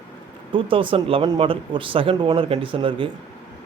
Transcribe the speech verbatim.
Two thousand eleven model, ஒரு second owner கண்டிஷனில் இருக்குது.